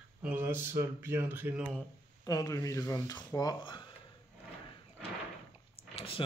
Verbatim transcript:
dans un sol bien drainant en deux mille vingt-trois.